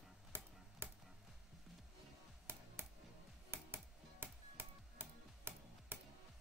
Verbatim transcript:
(no speech)